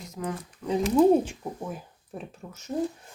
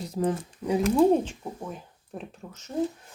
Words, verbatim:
Візьму лінієчку, ой, перепрошую,